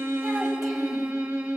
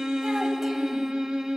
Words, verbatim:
(no speech)